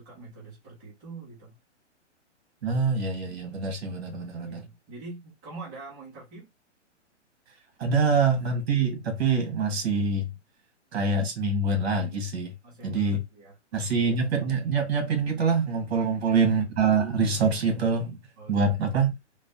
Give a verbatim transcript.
suka metode seperti itu gitu. Nah, ya ya ya, benar sih, benar benar benar. Jadi kamu ada mau interview? Ada nanti, tapi masih kayak semingguan lagi sih. Oh, Jadi semingguan lagi ya. masih nyepet nyiap nyiapin gitu lah, ngumpul-ngumpulin uh, resource gitu Oh buat gitu. apa?